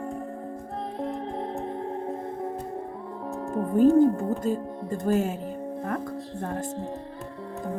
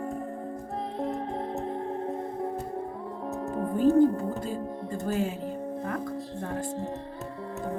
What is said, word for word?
повинні бути двері. Так, зараз ми